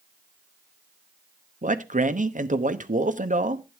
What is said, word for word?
What, Granny, and the white wolf and all?